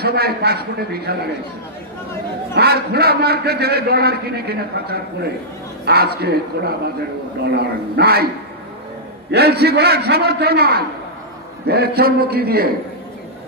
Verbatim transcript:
সবাই পাসপোর্টে ভিসা লাগাইছে আর খোলা মার্কেটে ডলার কিনে কিনে পাচার করে আজকে খোলা বাজারে ডলার নাই, এলসি করার সামর্থ্য নাই, দেশ চলবো কি দিয়ে?